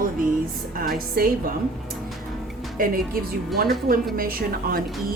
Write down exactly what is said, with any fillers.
All of these, I save them, and it gives you wonderful information on